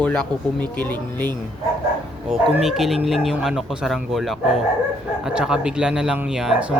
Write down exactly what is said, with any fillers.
Saranggola ko kumikilingling. O, kumikilingling yung ano ko, saranggola ko. At saka bigla na lang yan,